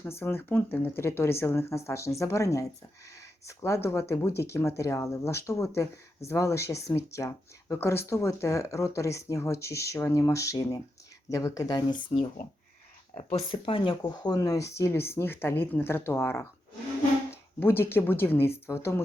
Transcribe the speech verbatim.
населених пунктів на території зелених насаджень забороняється складувати будь-які матеріали, влаштовувати звалище сміття, використовувати ротори снігоочищувальні машини для викидання снігу, посипання кухонною сіллю сніг та лід на тротуарах, будь-яке будівництво, в тому